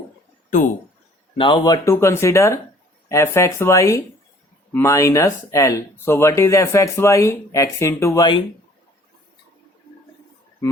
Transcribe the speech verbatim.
two. Now what to consider? Fxy minus L. So what is fxy? X into y